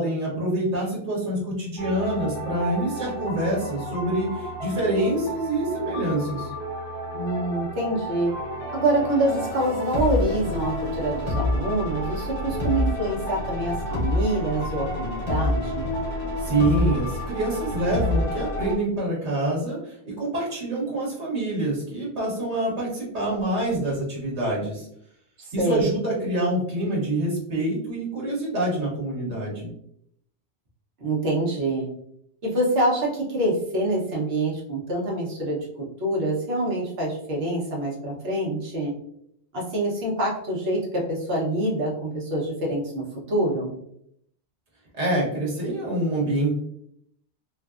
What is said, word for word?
Podem aproveitar situações cotidianas para iniciar conversas sobre diferenças e semelhanças. Hum, entendi. Agora, quando as escolas valorizam a cultura dos alunos, isso costuma influenciar também as famílias ou a comunidade? Sim, as crianças levam o que aprendem para casa e compartilham com as famílias, que passam a participar mais das atividades. Isso Sei. ajuda a criar um clima de respeito e curiosidade na comunidade. Entendi. E você acha que crescer nesse ambiente com tanta mistura de culturas realmente faz diferença mais para frente? Assim, isso impacta o jeito que a pessoa lida com pessoas diferentes no futuro? É, crescer em um ambiente